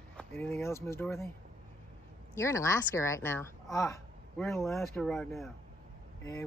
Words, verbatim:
Anything else, Miss Dorothy? You're in Alaska right now. Ah, we're in Alaska right now. And